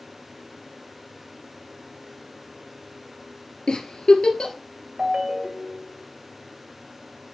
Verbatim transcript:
(no speech)